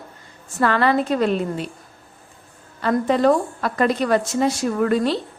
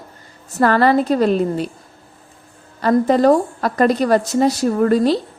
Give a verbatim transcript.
స్నానానికి వెళ్ళింది. అంతలో అక్కడికి వచ్చిన శివుడిని